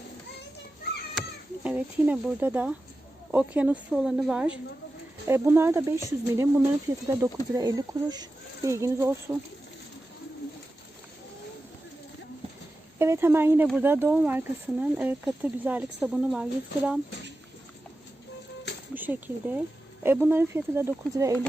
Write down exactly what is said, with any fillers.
Evet, yine burada da okyanuslu olanı var. E, bunlar da beş yüz milim. Bunların fiyatı da dokuz lira elli kuruş. Bilginiz olsun. Evet, hemen yine burada Doğu markasının e, katı güzellik sabunu var. yüz gram. Bu şekilde. E, bunların fiyatı da dokuz lira elli